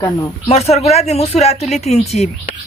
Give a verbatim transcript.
কেন মরসর গুড়া দিমু সুরা তুলি তিনছি